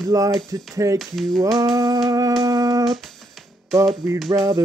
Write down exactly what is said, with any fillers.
We'd like to take you up, but we'd rather